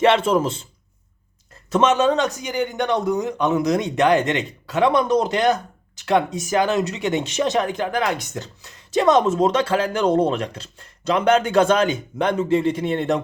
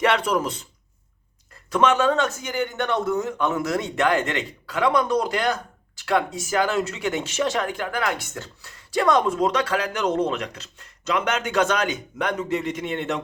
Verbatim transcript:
Diğer sorumuz. Tımarların aksi yeri elinden aldığı, alındığını iddia ederek Karaman'da ortaya çıkan isyana öncülük eden kişi aşağıdakilerden hangisidir? Cevabımız burada Kalenderoğlu olacaktır. Canberdi Gazali, Memlük Devleti'ni yeniden